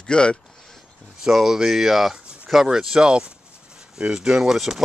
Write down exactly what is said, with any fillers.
good. So the uh, cover itself is doing what it's supposed to.